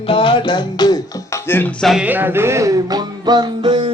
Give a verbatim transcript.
நடந்து என் சன்னதி முன் வந்து